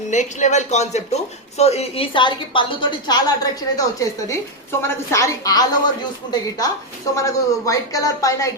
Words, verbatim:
Next level concept. So ఈ శారీకి పళ్ళుతోటి చాలా అట్రాక్షన్ అయితే వచ్చేస్తుంది. సో మనకు శారీ ఆల్ ఓవర్ చూసుకుంటే గిట్ట సో మనకు వైట్ కలర్ పైన